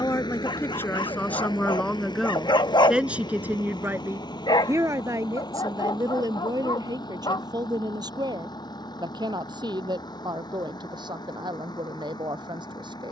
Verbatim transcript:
art like a picture I saw somewhere long ago. Then she continued brightly, "Here are thy knits and thy little embroidered handkerchief folded in a square." I cannot see that our going to the sunken island would enable our friends to escape.